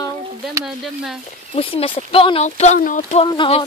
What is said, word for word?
Dømme, dømme. Musíme se pohnout, pohnout, pohnout.